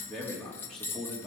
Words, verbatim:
very large, supported by